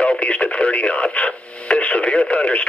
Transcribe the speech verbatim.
southeast at thirty knots. This severe thunderstorm